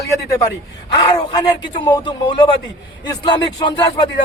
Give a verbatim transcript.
দিতে পারি। আর ওখানের কিছু মৌলবাদী ইসলামিক সন্ত্রাসবাদীরা